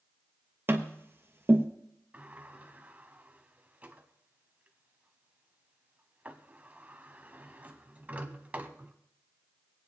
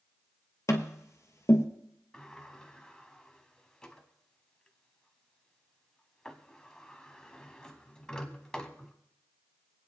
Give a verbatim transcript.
(no speech)